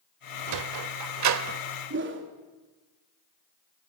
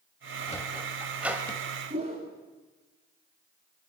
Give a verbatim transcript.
(no speech)